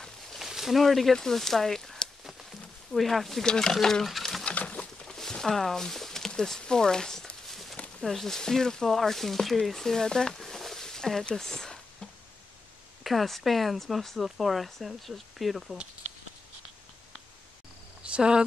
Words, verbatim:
in order to get to the site, we have to go through um, this forest. There's this beautiful arcing tree, see right there? And it just kind of spans most of the forest, and it's just beautiful. So